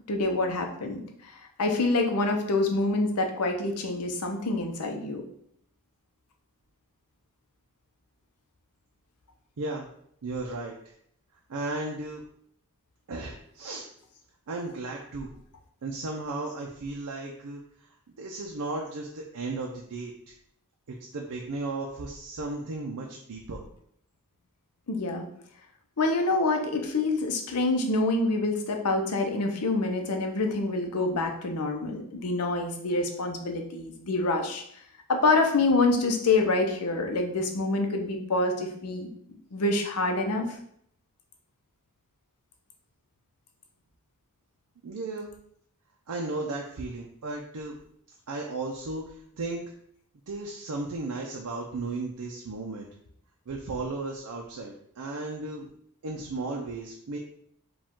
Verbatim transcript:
today what happened. I feel like one of those moments that quietly changes something inside you. Yeah, you're right. And uh, I'm glad too. And somehow I feel like uh, this is not just the end of the date, it's the beginning of uh, something much deeper. Yeah. Well, you know what? It feels strange knowing we will step outside in a few minutes and everything will go back to normal. The noise, the responsibilities, the rush. A part of me wants to stay right here. Like this moment could be paused if we wish hard enough. Yeah, I know that feeling, but uh, I also think there's something nice about knowing this moment will follow us outside and uh, in small ways.